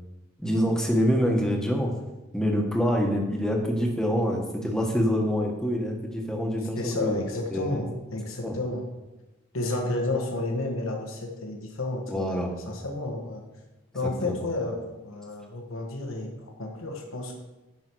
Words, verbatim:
Disons que c'est les mêmes ingrédients, mais le plat, il est, il est un peu différent, hein. C'est-à-dire l'assaisonnement et tout, il est un peu différent d'une C'est personne à ça, une autre. Donc, euh, exactement, c'est ça. exactement. Les ingrédients sont les mêmes, mais la recette, elle est différente, euh, Voilà, sincèrement. euh. En fait, ouais, exactement. euh, pour euh, rebondir et pour conclure, je pense